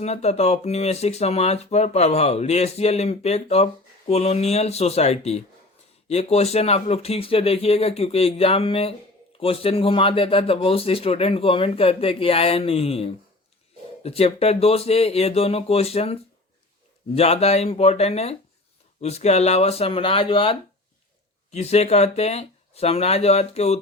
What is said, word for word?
तथा औपनिवेशिक समाज पर प्रभाव, racial impact of colonial society. ये क्वेश्चन आप लोग ठीक से देखिएगा क्योंकि एग्जाम में क्वेश्चन घुमा देता है तो बहुत से स्टूडेंट कमेंट करते हैं कि आया नहीं है। तो चैप्टर दो से ये दोनों क्वेश्चन ज्यादा इम्पोर्टेंट है। उसके अलावा साम्राज्यवाद किसे कहते हैं, साम्राज्यवाद के